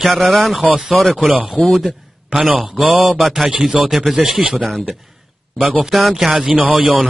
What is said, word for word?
مکرراً خواستار کلاهخود، پناهگاه و تجهیزات پزشکی شدند و گفتند که هزینه‌های آنها